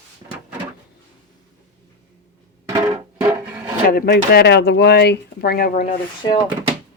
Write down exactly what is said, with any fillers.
Got to move that out of the way. Bring over another shelf.